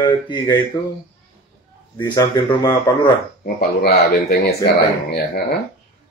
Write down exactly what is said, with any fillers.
Tiga itu di samping rumah Pak Lurah. Rumah Pak Lurah, bentengnya sekarang. Benteng. Ya.